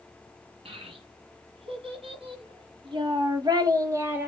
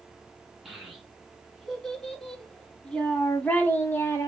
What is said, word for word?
You're running out of